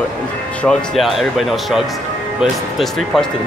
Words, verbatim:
Shrugs, yeah, everybody knows Shrugs. But there's three parts to the